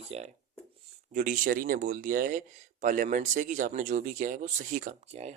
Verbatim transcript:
किया है, जुडिशरी ने बोल दिया है पार्लियामेंट से कि आपने जो भी किया है वो सही काम किया है।